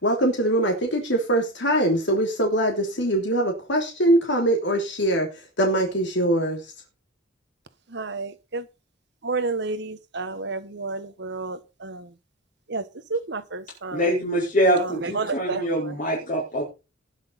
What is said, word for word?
Welcome to the room. I think it's your first time, so we're so glad to see you. Do you have a question, comment, or share? The mic is yours. Hi. Good morning, ladies, uh, wherever you are in the world. Um, yes, this is my first time. Lady Michelle, um, can you turn your mic up, up